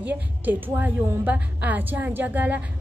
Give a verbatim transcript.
ye tetwayomba acyanjagala